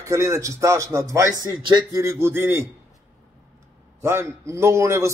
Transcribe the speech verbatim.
Калина, че ставаш на двайсет и четири години. Това е много невъзможно.